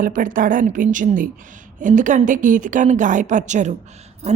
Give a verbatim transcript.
తలపెడతాడనిపించింది. ఎందుకంటే గీతికను గాయపరచరు.